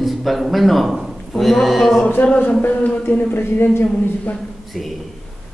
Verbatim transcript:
Palomeno. Pues... No, Cerro San Pedro no tiene presidencia municipal. Sí.